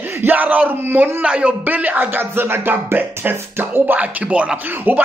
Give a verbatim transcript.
ya ra re monna yo bele a ka tsena ka Bethesda o ba a ke bona